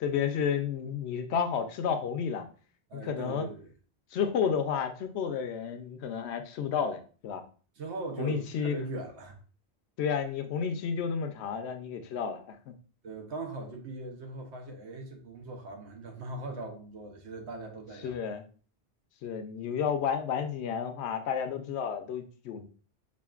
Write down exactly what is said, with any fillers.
特别是你刚好吃到红利了，你哎，可能对对对，之后的话，之后的人你可能还吃不到嘞，是吧？之后红利就可能期，远了。对呀，你红利期就那么长，让你给吃到了。呃，刚好就毕业之后发现，哎，这个工作好像蛮找蛮好找工作的，现在大家都在要。是是，你要晚晚几年的话，大家都知道了，都涌